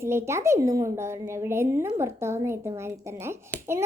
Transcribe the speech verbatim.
late അതെന്നും കൊണ്ടുപോകാറുണ്ട് ഇവിടെ എന്നും പുറത്തു പോകുന്ന ഇതുമാതിരി തന്നെ എന്നും